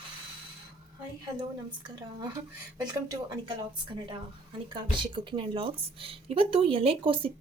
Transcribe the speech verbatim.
Hi hello ನಮಸ್ಕಾರ, welcome to Anika logs Kannada. Anika Abhishek cooking and logs. ಇವತ್ತು ಎಲೆಕೋಸಿ